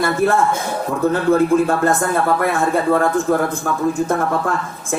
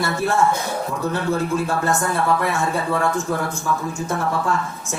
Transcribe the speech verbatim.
Nantilah Fortuner dua ribu lima belasan nggak apa-apa, yang harga dua ratus dua ratus lima puluh juta nggak apa-apa.